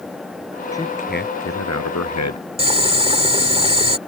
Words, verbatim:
She can't get it out of her head.